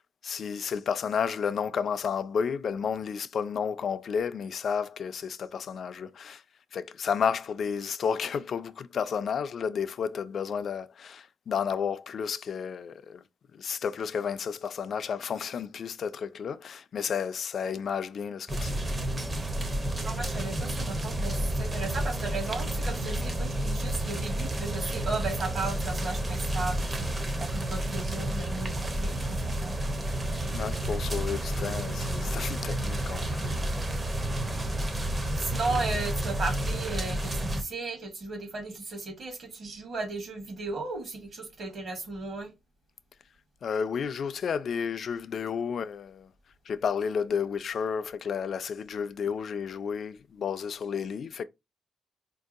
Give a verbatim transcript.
Si c'est le personnage, le nom commence en B, ben le monde ne lise pas le nom au complet, mais ils savent que c'est ce personnage-là. Fait que ça marche pour des histoires qui n'ont pas beaucoup de personnages. Là, des fois, tu as besoin de- d'en avoir plus que. Si tu as plus que vingt-six personnages, ça ne fonctionne plus, ce truc-là. Mais ça, ça image bien là, ce que tu dis. Non, moi, je connais pas ça, par contre, mais c'est intéressant parce que t'as raison, tu sais, comme tu dis, des fois, je lis juste le début, puis là, je sais, ah, ben, ça parle du personnage principal, la plupart des jours, je lis le Ouais, pour sauver du temps, c'est c'est une technique qu'on Sinon, euh, tu m'as parlé euh, que tu disais que tu joues des fois à des jeux de société. Est-ce que tu joues à des jeux vidéo ou c'est quelque chose qui t'intéresse moins? Euh, oui, je joue aussi à des jeux vidéo. euh, j'ai parlé là, de Witcher, fait que la, la série de jeux vidéo, j'ai joué basée sur les livres. Fait que